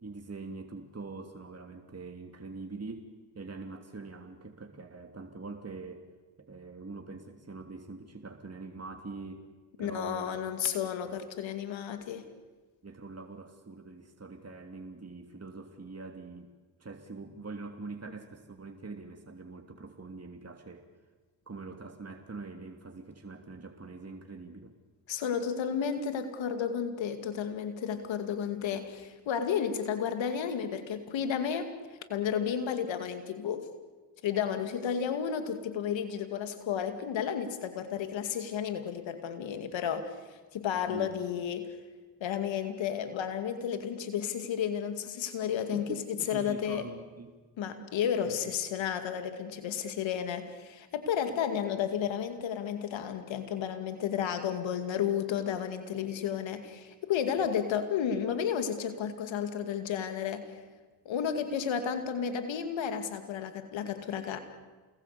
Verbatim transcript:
i disegni e tutto sono veramente incredibili e le animazioni anche, perché tante volte eh, uno pensa che siano dei semplici cartoni animati, No, però non sono cartoni animati. dietro un lavoro assurdo di storytelling, di filosofia, di... cioè si vo- vogliono comunicare spesso e volentieri dei messaggi molto profondi e mi piace come lo trasmettono e l'enfasi che ci mettono i giapponesi è incredibile. Sono totalmente d'accordo con te, totalmente d'accordo con te. Guarda, io ho iniziato a guardare gli anime perché qui da me, quando ero bimba, li davano in T V. Ce li davano su Italia uno tutti i pomeriggi dopo la scuola e quindi da là ho iniziato a guardare i classici anime, quelli per bambini, però ti parlo Mm. di veramente, banalmente le principesse sirene, non so se sono arrivate anche in Svizzera Mi da ricordo. te, ma io ero ossessionata dalle principesse sirene. E poi in realtà ne hanno dati veramente, veramente tanti, anche banalmente Dragon Ball, Naruto, davano in televisione. E quindi da là ho detto, "Mm, ma vediamo se c'è qualcos'altro del genere." Uno che piaceva tanto a me da bimba era Sakura la, ca- la cattura K.